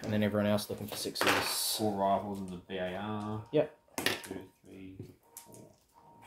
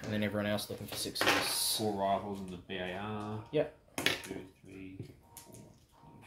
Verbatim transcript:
And then everyone else looking for sixes. Four rifles and the B A R. Yep. Two, three, four,